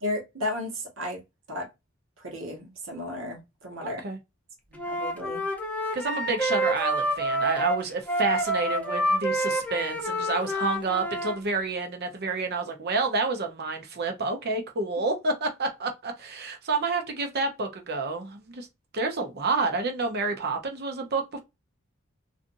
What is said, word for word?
You're, that one's, I thought, pretty similar from what okay. I probably. Because I'm a big Shutter Island fan. I, I was fascinated with the suspense, and just I was hung up until the very end, and at the very end I was like, well, that was a mind flip. Okay, cool. So I might have to give that book a go. Just, there's a lot. I didn't know Mary Poppins was a book before.